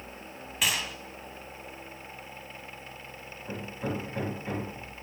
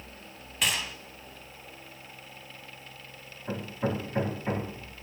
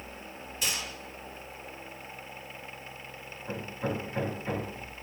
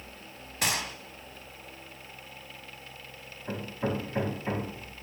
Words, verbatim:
(no speech)